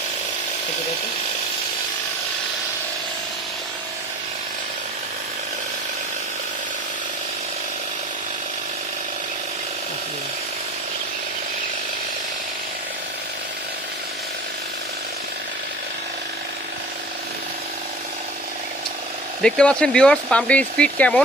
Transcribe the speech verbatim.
এটাকে দেখতে পাচ্ছেন ভিউয়ার্স পাম্পটির স্পিড কেমন।